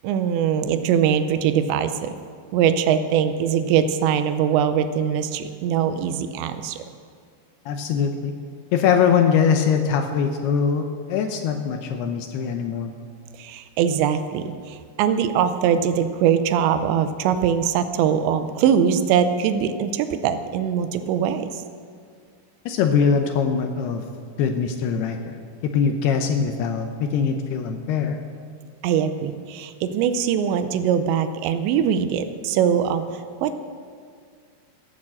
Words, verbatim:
Mm, it remained pretty divisive, which I think is a good sign of a well written mystery. No easy answer. Absolutely. If everyone gets it halfway through, it's not much of a mystery anymore. Exactly. And the author did a great job of dropping subtle um, clues that could be interpreted in multiple ways. It's a brilliant hallmark of good mystery writer, keeping you guessing without making it feel unfair. I agree. It makes you want to go back and reread it. So, um, what